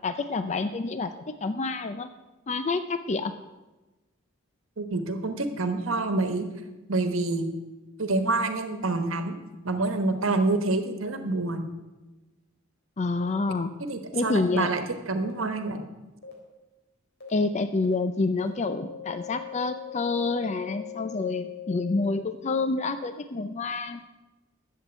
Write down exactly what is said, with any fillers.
Bà thích đọc và anh Thiên chị bảo sẽ thích cắm hoa đúng không? Hoa hết các kiểu. Thì tôi không thích cắm hoa mấy, bởi vì tôi thấy hoa nhanh tàn lắm, và mỗi lần nó tàn như thế thì rất là buồn. Ờ, Thế thì tại thế sao lại thì bà lại thích cắm hoa như vậy? ê, tại vì ờ, nhìn nó kiểu cảm giác ờ, thơ này, sau rồi ngửi mùi cũng thơm nữa, tôi thích mùi hoa.